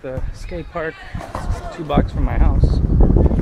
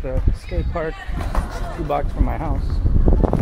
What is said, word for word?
The skate park, two blocks from my house.